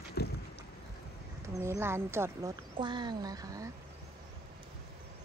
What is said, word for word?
ตรงนี้ลานจอดรถกว้างนะคะ